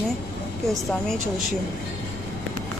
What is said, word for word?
göstermeye çalışayım.